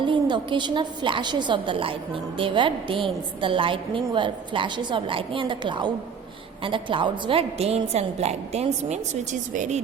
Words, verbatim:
In the occasional flashes of the lightning, they were dense. The lightning were flashes of lightning, and the cloud and the clouds were dense and black. Dense means which is very